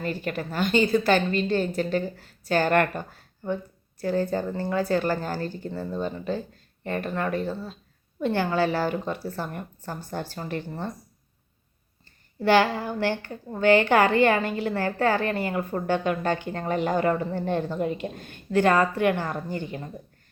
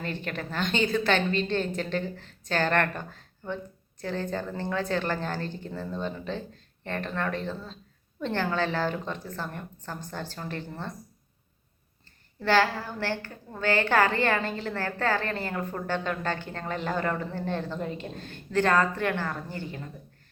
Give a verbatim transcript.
ഞാനിരിക്കട്ടെ. ഇത് തൻവീൻ്റെ ഏഞ്ചലിൻ്റെ ചെയറാട്ടോ. അപ്പോൾ ചെറിയ ചെയർ നിങ്ങളെ ചെയറിലാണ് ഞാനിരിക്കുന്നതെന്ന് പറഞ്ഞിട്ട് ഏട്ടൻ അവിടെ ഇരുന്നത്. അപ്പോൾ ഞങ്ങളെല്ലാവരും കുറച്ച് സമയം സംസാരിച്ചുകൊണ്ടിരുന്നു. ഇതാ നേരത്തെ വേഗം അറിയുകയാണെങ്കിൽ നേരത്തെ അറിയുകയാണെങ്കിൽ ഞങ്ങൾ ഫുഡൊക്കെ ഉണ്ടാക്കി ഞങ്ങളെല്ലാവരും അവിടെ നിന്ന് തന്നെയായിരുന്നു കഴിക്കാൻ. ഇത് രാത്രിയാണ് അറിഞ്ഞിരിക്കുന്നത്.